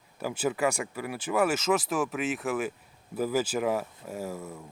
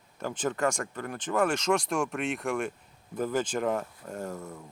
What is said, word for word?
там в Черкасах переночували, шостого приїхали до вечора